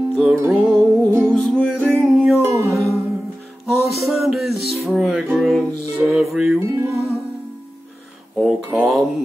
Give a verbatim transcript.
The rose within your hair, I'll send its fragrance everywhere. Oh, come